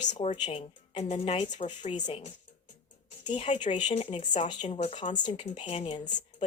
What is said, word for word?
scorching, and the nights were freezing. Dehydration and exhaustion were constant companions, but